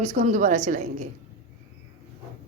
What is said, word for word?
इसको हम दोबारा चलाएंगे।